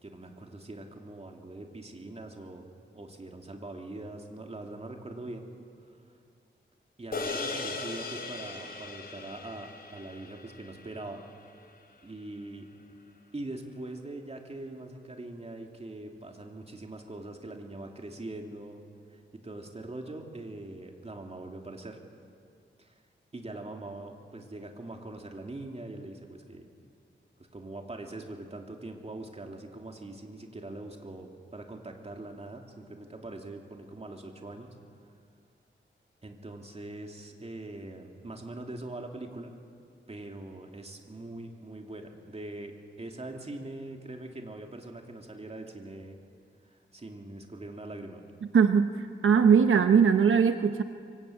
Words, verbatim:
yo no me acuerdo si era como algo de piscinas o, o si era un salvavidas, no, la verdad no recuerdo bien. Y a la hora pues para, para invitar a, a, a la hija pues que no esperaba. Y, y después de ya que el man se encariña y que pasan muchísimas cosas, que la niña va creciendo y todo este rollo, eh, la mamá vuelve a aparecer. Y ya la mamá pues llega como a conocer a la niña y él le dice pues que pues cómo aparece después de tanto tiempo a buscarla, así como así, si ni siquiera la buscó para contactarla, nada, simplemente aparece, pone como a los ocho años. Entonces, eh, más o menos de eso va la película, pero es muy, muy buena. De esa en cine, créeme que no había persona que no saliera del cine sin escurrir una lágrima. Ah, mira, mira, no lo había escuchado.